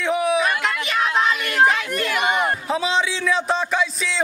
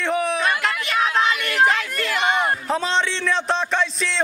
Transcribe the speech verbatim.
हो, हमारी नेता कैसी